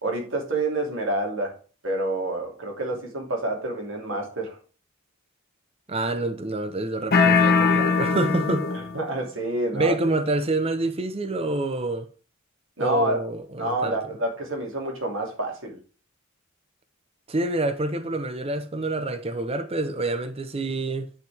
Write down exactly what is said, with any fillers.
Ahorita estoy en Esmeralda, pero creo que la season pasada terminé en Master. Ah, no, ent- no, entonces lo repetimos otro lugar. Sí, Ve, no. como tal, si es más difícil o, No, o, o no no, la tanto. verdad que se me hizo mucho más fácil. Sí, mira, porque por lo menos yo la vez cuando la arranqué a jugar, pues obviamente sí.